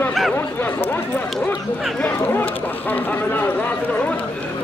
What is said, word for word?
يا صعود يا صعود يا صعود يا صعود بخرها من آزاد العود.